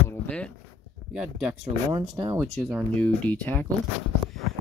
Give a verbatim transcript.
a little bit. We got Dexter Lawrence now, which is our new D tackle.